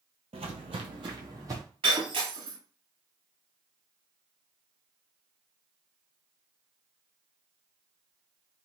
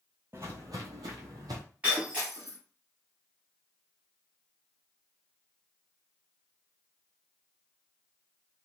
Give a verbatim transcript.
(no speech)